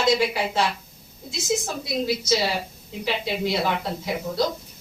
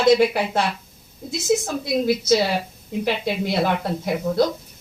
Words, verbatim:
ಅದೇ ಬೇಕಾಯ್ತಾ. This is something which impacted me a lot ಅಂತ ಹೇಳ್ಬೋದು.